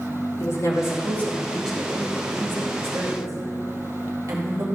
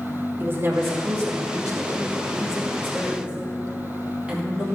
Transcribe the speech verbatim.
He was never supposed to have reached the end of his experience. And when the